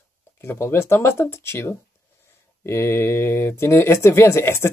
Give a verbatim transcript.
Aquí lo podemos ver, están bastante chidos. Eh, tiene este, fíjense, este